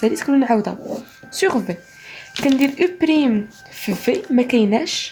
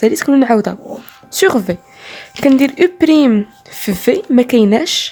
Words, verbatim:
هذه تكون نعاودها. سور في كندير او بريم في في ما كايناش